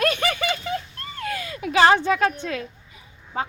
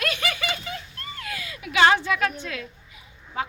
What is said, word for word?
গাছ দেখাচ্ছে